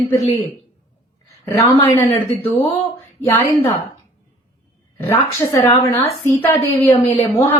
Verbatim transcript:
ನೆನಪಿರ್ಲಿ, ರಾಮಾಯಣ ನಡೆದಿದ್ದು ಯಾರಿಂದ? ರಾಕ್ಷಸ ರಾವಣ ಸೀತಾದೇವಿಯ ಮೇಲೆ ಮೋಹ